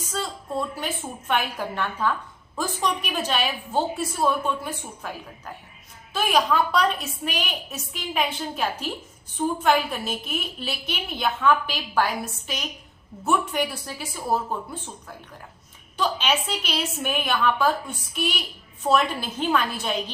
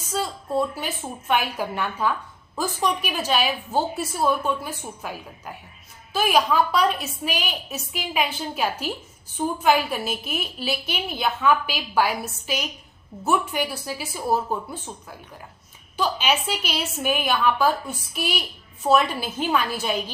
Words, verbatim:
Court में suit file करना था उस कोर्ट की बजाय वो किसी और कोर्ट में सूट फाइल करता है। तो यहाँ पर इसने इसकी इंटेंशन क्या थी, सूट फाइल करने की, लेकिन यहाँ पे बाय मिस्टेक गुड फेथ उसने किसी और कोर्ट में सूट फाइल करा। तो ऐसे केस में यहाँ पर उसकी फॉल्ट नहीं मानी जाएगी।